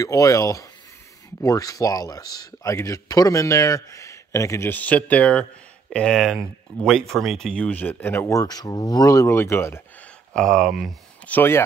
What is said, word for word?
The oil works flawless. I can just put them in there and it can just sit there and wait for me to use it. And it works really, really good. Um, so yeah.